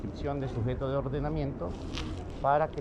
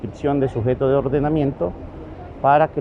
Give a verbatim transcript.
descripción de sujeto de ordenamiento para que